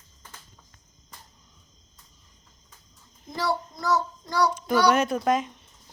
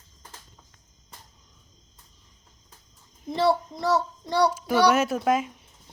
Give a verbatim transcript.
นกนกนกตูดไปเลยตูดไป